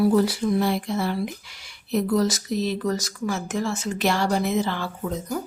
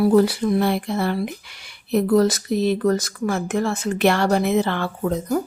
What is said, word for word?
గొలుసులు ఉన్నాయి కదా అండి, ఈ గొలుసుకి ఈ గొలుసుకు మధ్యలో అసలు గ్యాప్ అనేది రాకూడదు.